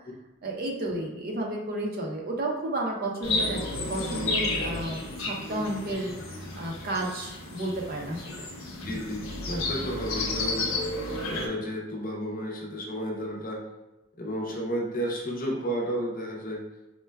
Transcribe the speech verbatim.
আ এই তো এই এভাবে করেই চলে। ওটাও খুব আমার পছন্দের এক পছন্দের আ সপ্তাহান্তের আ কাজ বলতে পারেন আসলে। জি, জি। না সত্য কথা কারণ আ যেহেতু বাবা-মায়ের সাথে সময় দেওয়াটা এবং সময় দেওয়ার সুযোগ পাওয়াটাও দেখা যায়